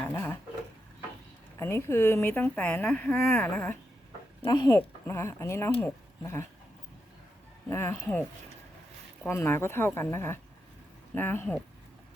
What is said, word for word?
นะคะอันนี้คือมีตั้งแต่หน้าห้านะคะหน้าหกนะคะอันนี้หน้าหกนะคะหน้าหกความหนาก็เท่ากันนะคะหน้าหก